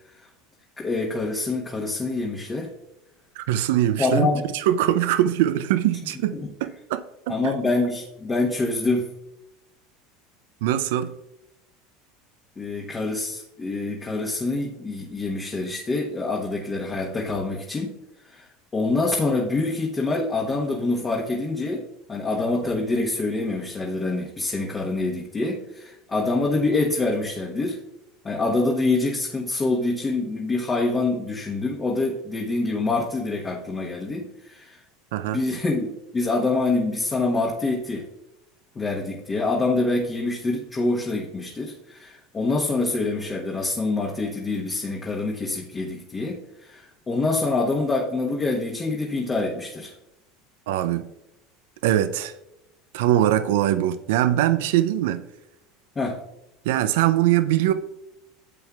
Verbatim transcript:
E, karısını karısını yemişler. Karısını yemişler. Tamam. Çok komik oluyor öyle deyince. Ama ben ben çözdüm. Nasıl? E, karıs, e, karısını y- yemişler işte adadakileri hayatta kalmak için. Ondan sonra büyük ihtimal adam da bunu fark edince hani adama tabii direkt söyleyememişlerdir hani biz senin karını yedik diye. Adama da bir et vermişlerdir. Hani adada da yiyecek sıkıntısı olduğu için bir hayvan düşündüm. O da dediğin gibi martı direkt aklıma geldi. Aha. Biz, biz adama hani biz sana martı eti verdik diye. Adam da belki yemiştir. Çoğu hoşuna gitmiştir. Ondan sonra söylemişlerdir. Aslında bu martı eti değil biz senin karını kesip yedik diye. Ondan sonra adamın da aklına bu geldiği için gidip intihar etmiştir. Abi evet. Tam olarak olay bu. Yani ben bir şey diyeyim mi? Heh. Yani sen bunu ya biliyor